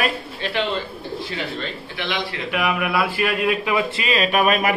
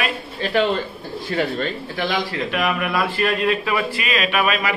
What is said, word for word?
এটাও সিরাজি ভাই, এটা লাল সিরাজি, এটা আমরা লাল সিরাজি দেখতে পাচ্ছি। এটা ভাই